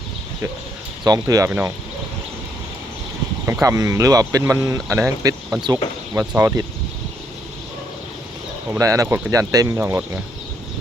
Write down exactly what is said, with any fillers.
สองเถื่อพี่น้องคำๆหรือว่าเป็นมันอันนั้นปิดวันศุกร์วันเสาร์อาทิตย์ผมได้อนาคตกันยันเต็มทางรถไง